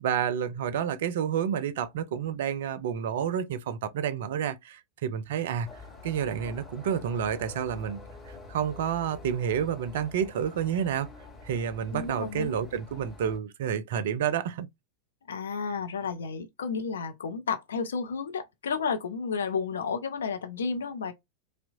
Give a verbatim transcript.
Và lần hồi đó là cái xu hướng mà đi tập nó cũng đang, a, bùng nổ, rất nhiều phòng tập nó đang mở ra, thì mình thấy, à, cái giai đoạn này nó cũng rất là thuận lợi, tại sao là mình không có tìm hiểu và mình đăng ký thử coi như thế nào? Thì, à, mình bắt Đúng đầu cái rồi. lộ trình của mình từ thời thời điểm đó đó. À, ra là vậy, có nghĩa là cũng tập theo xu hướng đó, cái lúc đó là cũng, gọi là, bùng nổ cái vấn đề là tập gym, đúng hông bạn?